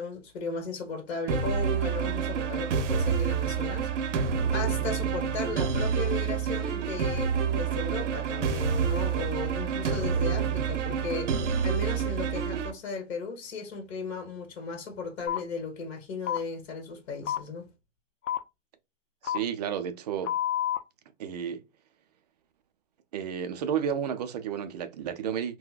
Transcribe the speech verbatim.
un frío más insoportable o un calor más insoportable que puede ser en el Amazonas, hasta soportar la propia migración de, desde Europa también, ¿no? O incluso desde África, porque al menos en lo que es la costa del Perú sí es un clima mucho más soportable de lo que imagino deben estar en sus países, ¿no? Sí, claro, de hecho, eh, eh, nosotros vivíamos una cosa que, bueno, que Lat- Latinoamérica